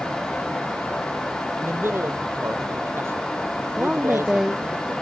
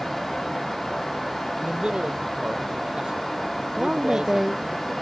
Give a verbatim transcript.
Wow, my day.